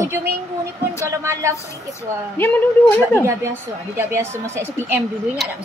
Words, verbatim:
Tujuh minggu ni pun kalau malam sedikit wah. Dia menduduh lah tu. Dia biasa. Dia biasa masa S P M dulu ingat tak?